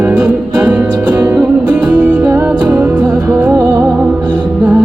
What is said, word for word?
아닌 척해도 네가 좋다고